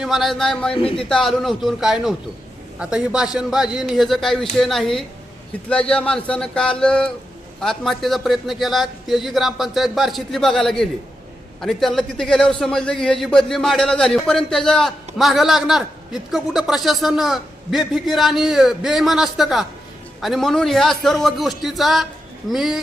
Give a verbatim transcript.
म्हणायचं नाही मी तिथं आलो नव्हतो काय नव्हतो. आता ही भाषणबाजी हे जर काही विषय नाही. इथल्या ज्या माणसानं काल आत्महत्येचा प्रयत्न केला त्याची ग्रामपंचायत बार्शीतली बघायला गेली आणि त्यांना तिथे गेल्यावर समजलं की ह्याची बदली माड्याला झाली. पर्यंत त्याच्या मागं लागणार इतकं कुठं प्रशासन बेफिकीर आणि बेईमान असतं का? आणि म्हणून ह्या सर्व गोष्टीचा मी